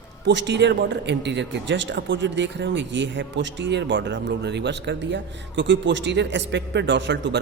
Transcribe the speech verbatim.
Posterior border anterior के just opposite देख रहे होंगे, ये है पोस्टीरियर बॉर्डर। हम लोग ने रिवर्स कर दिया क्योंकि पोस्टीरियर एस्पेक्ट पे डॉर्सल ट्यूबर